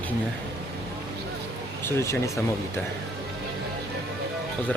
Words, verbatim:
Przeżycie niesamowite.